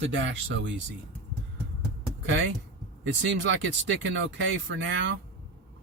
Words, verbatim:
the dash so easy. Okay, it seems like it's sticking okay for now.